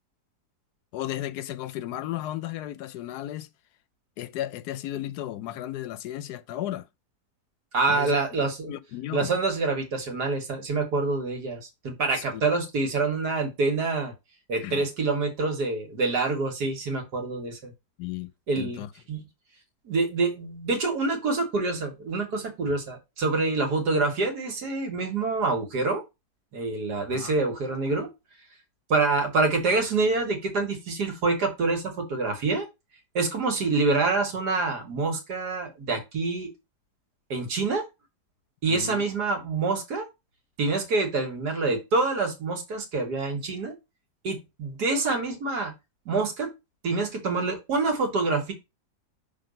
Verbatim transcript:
o desde que se confirmaron las ondas gravitacionales, este, este ha sido el hito más grande de la ciencia hasta ahora. Ah, Esa la- es las, mi las opinión. ondas gravitacionales, ah, sí me acuerdo de ellas. Para Sí, captarlas utilizaron una antena de tres kilómetros de, de largo, sí, sí me acuerdo de esa. sí. El, Entonces, de, de, de hecho, una cosa curiosa, una cosa curiosa, sobre la fotografía de ese mismo agujero, eh, la, de ajá. ese agujero negro, para, para que te hagas una idea de qué tan difícil fue capturar esa fotografía, es como si liberaras una mosca de aquí en China y esa Ujú. misma mosca tienes que determinarla de todas las moscas que había en China y de esa misma mosca tienes que tomarle una fotografía